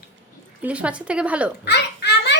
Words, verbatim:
ইলিশ মাছের থেকে ভালো।